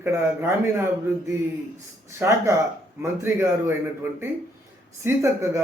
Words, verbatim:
ఇక్కడ గ్రామీణాభివృద్ధి శాఖ మంత్రి గారు అయినటువంటి సీతక్క గారు